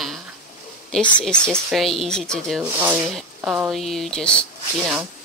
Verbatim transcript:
this is just very easy to do. All you, all you just, you know,